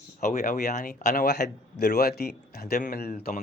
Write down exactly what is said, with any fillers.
أوي أوي يعني أنا واحد دلوقتي هتم التمنتاشر